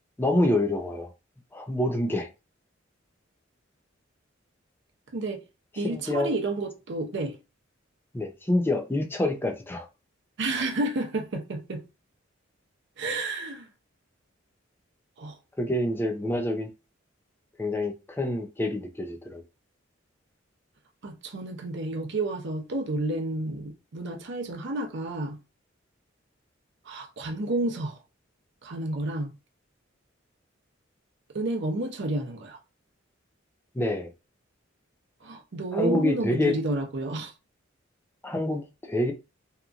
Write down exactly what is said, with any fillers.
너무 여유로워요. 모든 게. 근데 일처리 심지어 이런 것도 네. 네. 심지어 일처리까지도. 어. 그게 인제 문화적인 굉장히 큰 갭이 느껴지더라고요. 아 저는 근데 여기 와서 또 놀란 문화 차이 중 하나가 아 관공서 가는 거랑 은행 업무 처리하는 거요. 네. 한국이 너무너무 되게 느리더라고요. 한국이 되